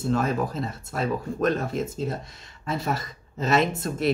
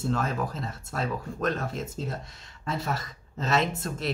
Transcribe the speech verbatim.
die neue Woche nach zwei Wochen Urlaub jetzt wieder einfach reinzugehen.